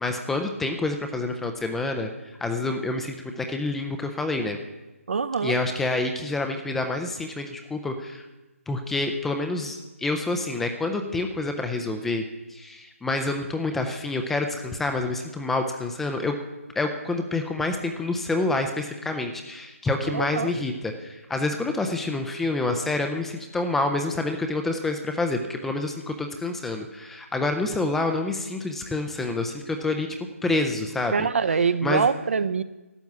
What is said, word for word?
Mas quando tem coisa pra fazer no final de semana, às vezes eu eu me sinto muito naquele limbo que eu falei, né. E eu Aham. acho que é aí que geralmente me dá mais esse sentimento de culpa, porque pelo menos eu sou assim, né, quando eu tenho coisa pra resolver, mas eu não tô muito afim, eu quero descansar, mas eu me sinto mal descansando, eu é o quando eu perco mais tempo no celular especificamente, que é o que mais me Aham. irrita. Às vezes quando eu tô assistindo um filme ou uma série, eu não me sinto tão mal, mesmo sabendo que eu tenho outras coisas pra fazer, porque pelo menos eu sinto que eu tô descansando. Agora no celular eu não me sinto descansando, eu sinto que eu tô ali, tipo, preso, sabe. Cara, é Mas igual pra mim.